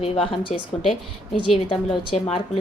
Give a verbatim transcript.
వివాహం చేసుకుంటే మీ జీవితంలో వచ్చే మార్పులు